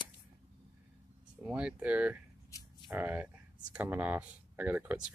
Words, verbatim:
Some white there. All right, it's coming off. I gotta quit